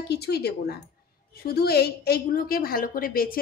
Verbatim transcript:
কিছুই দেব না, শুধু এই এইগুলোকে ভালো করে বেছে